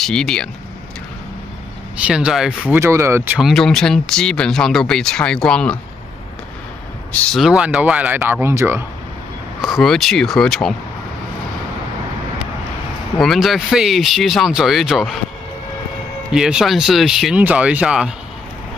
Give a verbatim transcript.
起点。现在福州的城中村基本上都被拆光了，十万的外来打工者何去何从？我们在废墟上走一走，也算是寻找一下